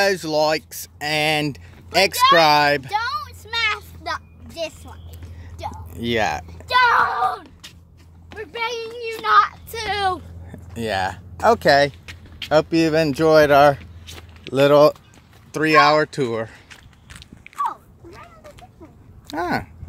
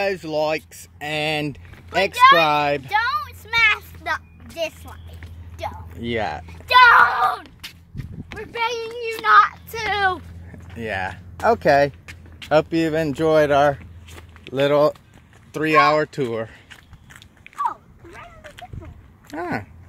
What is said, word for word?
those likes and but subscribe. Don't, don't smash the dislike. Don't. Yeah. Don't. We're begging you not to. Yeah. Okay. Hope you've enjoyed our little three-hour tour. Oh, right on the different. Ah.